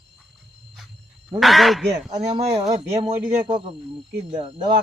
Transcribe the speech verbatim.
હું તો ગઈ ઘેર અને અમે હવે ભે મોડી દે કોક કી દવા